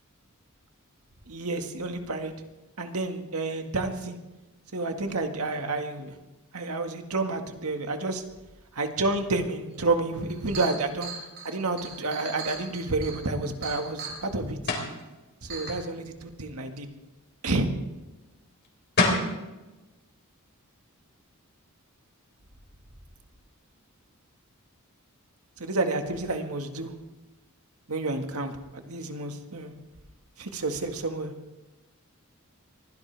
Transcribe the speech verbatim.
Yes, only parade, and then uh, dancing. So I think I I I, I, I was a drummer to them. I just I joined them in drumming, even though I, I don't I didn't know how to do, I, I, I didn't do it very well, but I was I was part of it. So that's only the two things I did. So these are the activities that you must do when you are in camp. At least you must you know, fix yourself somewhere.